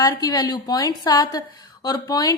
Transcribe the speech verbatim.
are की value point सात और पॉइंट